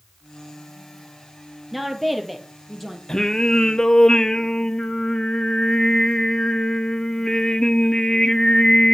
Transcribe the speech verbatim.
Not a bit of it, rejoined the